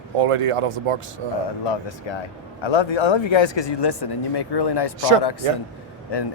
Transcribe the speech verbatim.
already out of the box. Uh, I love this guy. I love you, I love you guys because you listen and you make really nice products. Sure, yeah. and, and